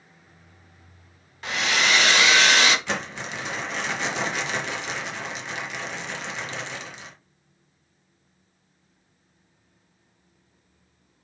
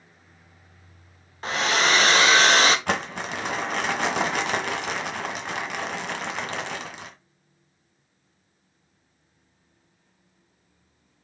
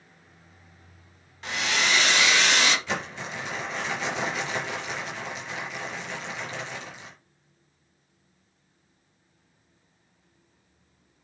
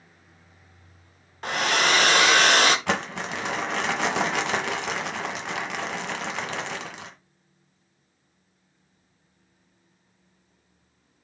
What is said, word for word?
(no speech)